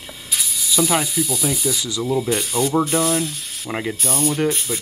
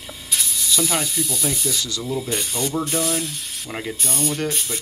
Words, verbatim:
Sometimes people think this is a little bit overdone when I get done with it, but